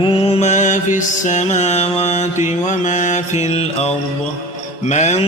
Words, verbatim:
ما في السماوات وما في الأرض من